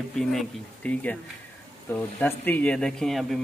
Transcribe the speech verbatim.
पीने की, ठीक है। तो दस्ती ये देखें अभी